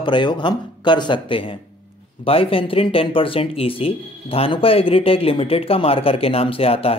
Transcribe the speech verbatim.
प्रयोग हम कर सकते हैं। बाइफेंथ्रिन टेन परसेंट ई सी धानुका एग्रीटेक लिमिटेड का मार्कर के नाम से आता